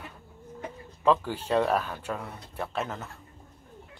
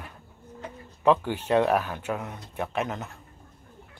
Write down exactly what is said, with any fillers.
bó cứ chơi à hẳn cho cho cái nó nó